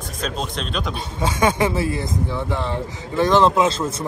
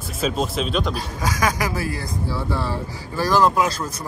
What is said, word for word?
Цель плохо себя ведет обычно? Ну, есть у него, да. Иногда напрашивается